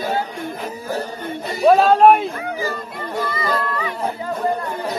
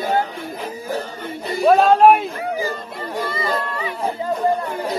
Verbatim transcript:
Wala lay!